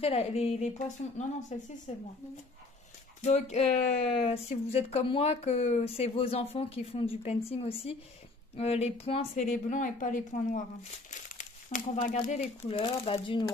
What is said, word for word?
Les, les poissons. Non, non, celle-ci, c'est moi. Donc, euh, si vous êtes comme moi, que c'est vos enfants qui font du painting aussi, euh, les points, c'est les blancs et pas les points noirs. Donc, on va regarder les couleurs. Bah, du noir.